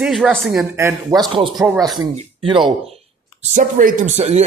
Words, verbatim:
stage wrestling and, and West Coast pro wrestling, you know, separate themselves.